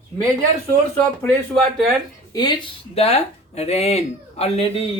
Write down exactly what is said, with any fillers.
Major source of fresh water is the rain. Already